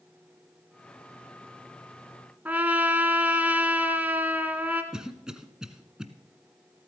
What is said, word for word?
(no speech)